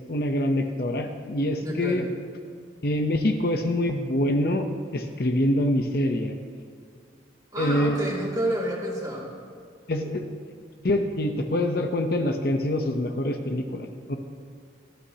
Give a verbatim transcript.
una gran lectora, y es que eh, México es muy bueno escribiendo miseria. Ah, ok, Eh, nunca lo había pensado. es, fíjate, y te puedes dar cuenta en las que han sido sus mejores películas, ¿no?